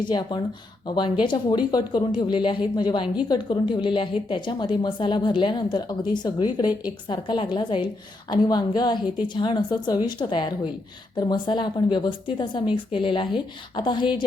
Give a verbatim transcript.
जे आपण वांग्याच्या फोडी कट करून ठेवलेल्या आहेत, म्हणजे वांगी कट करून ठेवलेले आहेत, त्याच्यामध्ये मसाला भरल्यानंतर अगदी सगळीकडे एकसारखा लागला जाईल आणि वांगं आहे ते छान असं चविष्ट तयार होईल. तर मसाला आपण व्यवस्थित असा मिक्स केलेला आहे. आता हे